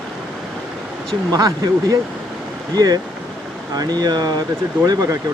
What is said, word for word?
त्याची मान एवढी आहे ही आहे आणि त्याचे डोळे बघा केवढे